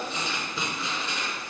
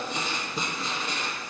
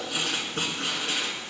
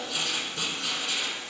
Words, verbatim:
(no speech)